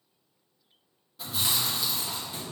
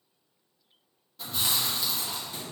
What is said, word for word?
(no speech)